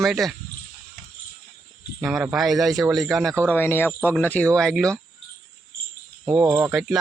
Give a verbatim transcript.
માટે અમારા ભાઈ જાય છે ઓલી ગાને ખવડાવવા એને એક પગ નથી ધોવા આગલો. ઓહો કેટલા